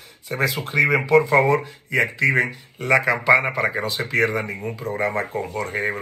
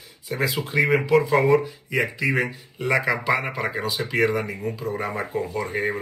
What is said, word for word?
se me suscriben, por favor, y activen la campana para que no se pierdan ningún programa con Jorge Ebro.